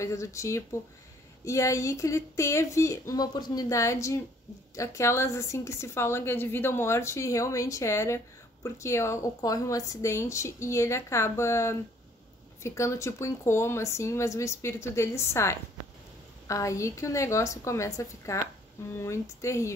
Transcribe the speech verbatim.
coisa do tipo. E aí que ele teve uma oportunidade, aquelas assim que se falam que é de vida ou morte, e realmente era, porque ocorre um acidente e ele acaba ficando tipo em coma, assim, mas o espírito dele sai. Aí que o negócio começa a ficar muito terrível.